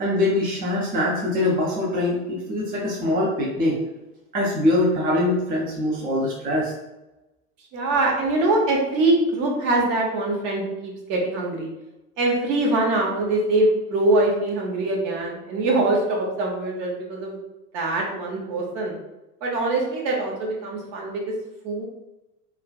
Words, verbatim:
And when we share snacks inside a bus or train, it feels like a small picnic. I swear traveling with friends removes all the stress. Yeah, and you know, every group has that one friend who keeps getting hungry. Every one hour they say, "Bro, I feel hungry again," and you all stop somewhere just because of that one person. But honestly, that also becomes fun because food